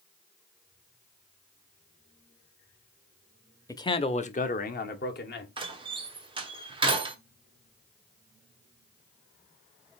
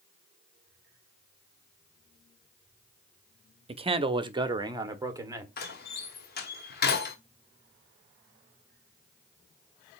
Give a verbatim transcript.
The candle was guttering on a broken end.